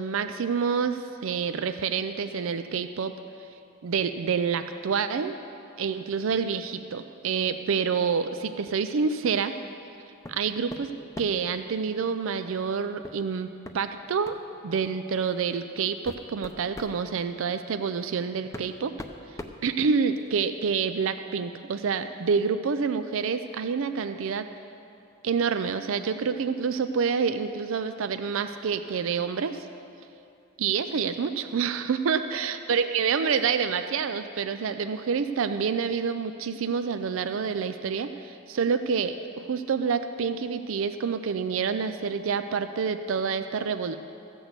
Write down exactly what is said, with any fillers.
máximos eh, referentes en el K-pop del, del actual e incluso del viejito. Eh, pero si te soy sincera, hay grupos que han tenido mayor impacto dentro del K-pop como tal, como o sea, en toda esta evolución del K-pop, que, que Blackpink. O sea, de grupos de mujeres hay una cantidad enorme. O sea, yo creo que incluso puede incluso hasta haber más que, que de hombres. Y eso ya es mucho. Porque de hombres hay demasiados, pero o sea, de mujeres también ha habido muchísimos a lo largo de la historia. Solo que justo Blackpink y B T S como que vinieron a ser ya parte de toda esta revolución